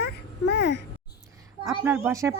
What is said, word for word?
মা আপনার বাসায়